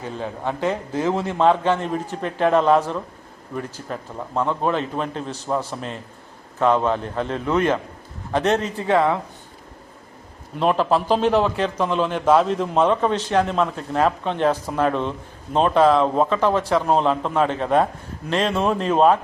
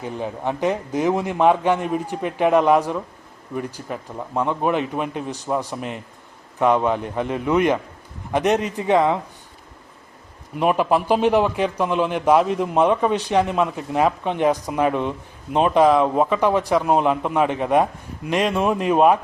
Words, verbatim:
వెళ్ళాడు. అంటే దేవుని మార్గాన్ని విడిచిపెట్టాడా లాజరు? విడిచిపెట్టాల. మనకు కూడా ఇటువంటి విశ్వాసమే కావాలి. హల్లెలూయా. అదే రీతిగా నూట పంతొమ్మిదవ కీర్తనలోనే దావీదు మరొక విషయాన్ని మనకు జ్ఞాపకం చేస్తున్నాడు. నూట ఒకటవ చరణంలో అంటున్నాడు కదా, నేను నీ వాక్య